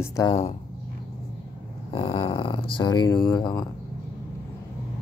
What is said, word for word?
Está uh, sering dulu lama